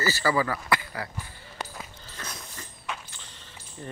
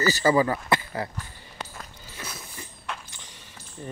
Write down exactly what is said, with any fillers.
Isa ba na?